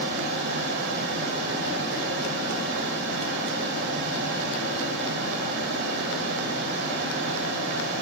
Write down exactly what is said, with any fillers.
(no speech)